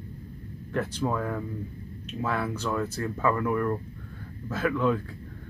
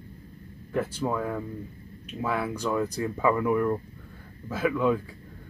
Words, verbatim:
gets my um, my anxiety and paranoia up about like